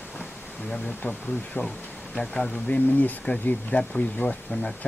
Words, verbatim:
Я вже то пройшов. Я кажу, ви мені скажіть, де производство на